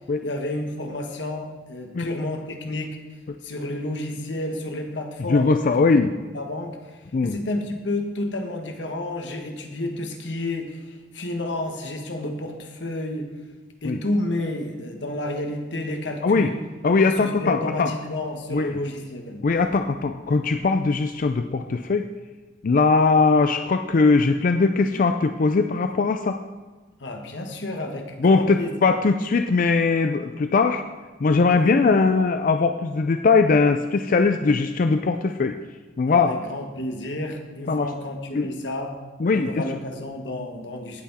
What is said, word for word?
Oui. Il y avait une formation euh, purement technique sur les logiciels, sur les Je plateformes vois et ça, tout oui. de la banque. Et Hmm. c'est un petit peu totalement différent. J'ai étudié tout ce qui est finance, gestion de portefeuille et tout, Oui. mais euh, dans la réalité, les Ah oui, calculs ah oui, se attends, font attends, attends. automatiquement sur Oui, le logiciel. oui, attends, attends. Quand tu parles de gestion de portefeuille, là, je crois que j'ai plein de questions à te poser par rapport à ça. Ah, bien sûr, avec Bon, grand peut-être plaisir. pas tout de suite, mais plus tard. Moi, j'aimerais bien euh, avoir plus de détails d'un spécialiste de gestion de portefeuille. Donc Avec voilà, grand plaisir. Une ça marche. fois quand tu lis Oui, ça, on oui, bien aura sûr. l'occasion d'en d'en discuter.